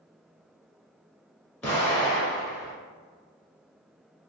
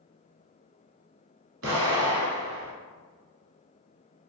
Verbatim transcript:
(no speech)